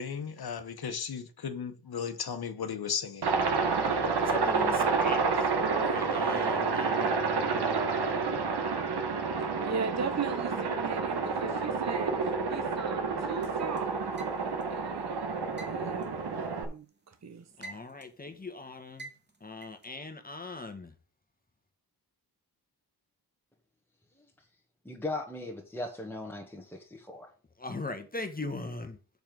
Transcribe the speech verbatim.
uh, because she couldn't really tell me what he was singing. Yeah, definitely serenading, because she said he sung two songs. I'm confused. All right, thank you, Autumn. Uh, and on. You got me if it's yes or no, nineteen sixty-four. All right, thank you, On.